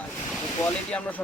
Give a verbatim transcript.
quality আমরা